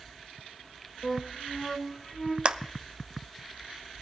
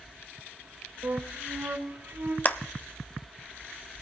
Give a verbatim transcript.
(no speech)